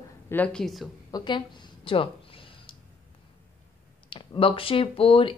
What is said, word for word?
લખીશું. ઓકે, જો બક્ષીપુર